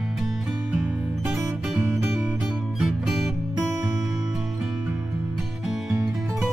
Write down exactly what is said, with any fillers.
(no speech)